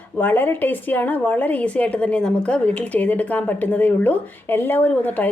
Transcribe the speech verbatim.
വളരെ ടേസ്റ്റിയാണ്. വളരെ ഈസി ആയിട്ട് തന്നെ നമുക്ക് വീട്ടിൽ ചെയ്തെടുക്കാൻ പറ്റുന്നതേ ഉള്ളൂ. എല്ലാവരും ഒന്ന് ട്രൈ